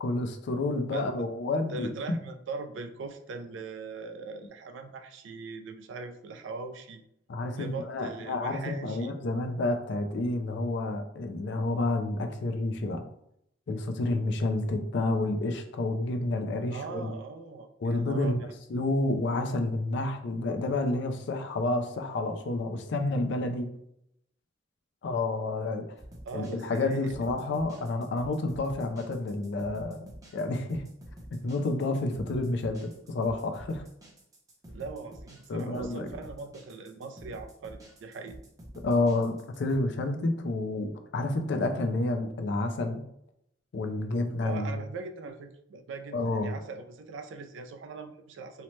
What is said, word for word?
كوليسترول بقى وودي. رايح من ضرب الكفتة ل- لحمام محشي، اللي مش عارف الحواوشي، عارف انت لبط بقى، عارف انت ايام المحاشي. زمان بقى بتاعت ايه اللي هو اللي هو بقى الاكل الريفي بقى، الفطير المشلتت بقى والقشطة والجبنة القريش اه وال... اه يا والبيض نهار ابيض. المسلوق وعسل من تحت، ده, ده بقى اللي هي الصحة بقى، الصحة على أصولها، والسمنة البلدي. اه ال- اه الحاجات دي بصراحة، أنا أنا نقطة ضعفي عامة ال- يعني نقطة ضعفي الفطير المشلتت بصراحة. لا هو عظيم بصراحة، بص هو فعلا المطبخ المصري عبقري، دي حقيقة. اه الفطير المشلتت، وعارف انت الأكلة اللي هي العسل والجبنة اه انا ال- بحبها جدا على فكرة، بحبها جدا يعني اه عسل، وبالذات العسل الس- يعني سبحان الله ما بحبش العسل